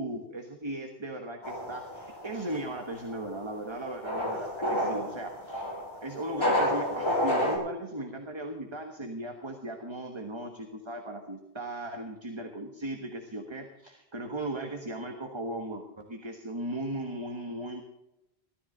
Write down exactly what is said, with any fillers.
Uh, eso sí es de verdad que está, eso se me llama la atención de verdad, la verdad, la verdad, la verdad, que sí, o sea, es un lugar que, me, un lugar que sí me encantaría visitar, sería pues ya como de noche, tú sabes, para fiestar, un chill de alcoholcito y que sí o qué, creo que un lugar que se llama el Cocobongo y que es muy, muy, muy, muy